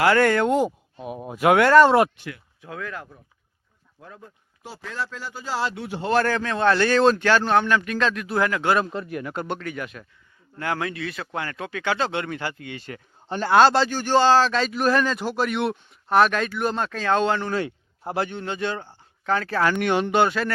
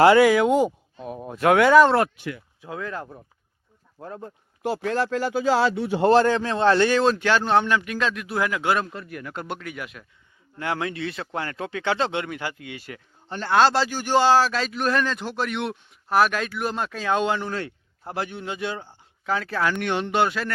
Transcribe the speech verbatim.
અરે એવું ઝવેરા વ્રત છે, ઝવેરા વ્રત બરાબર. તો પેલા પેલા તો જો આ દૂધ સવારે અમે લઈ આવ્યો ને ત્યારનું આમને આમ ટીંગા દીધું એને ગરમ કરજે નકર બગડી જશે ને આ મહેંદી હી શકવાને ટોપી કાઢો ગરમી થતી હશે. અને આ બાજુ જો આ ગાઈડલું છે ને છોકરીઓ, આ ગાઈડલું એમાં કંઈ આવવાનું નહીં. આ બાજુ નજર, કારણ કે આની અંદર છે ને